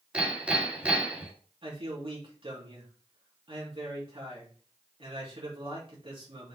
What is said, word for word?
I feel weak, Donya. I am very tired, and I should have liked at this moment